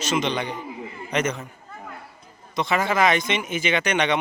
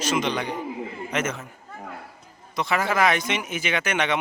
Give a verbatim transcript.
সুন্দর লাগে। এই দেখুন তো খারা খারা আইছেন এই জায়গাতে নাগা